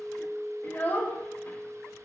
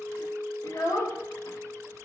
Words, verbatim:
Hello?